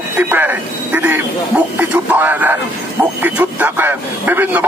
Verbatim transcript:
টিপে তিনি মুক্তিযুদ্ধ হয়ে দেন। মুক্তিযুদ্ধকে বিভিন্ন